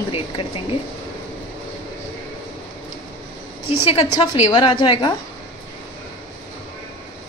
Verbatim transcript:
Great कर देंगे जिससे एक अच्छा फ्लेवर आ जाएगा।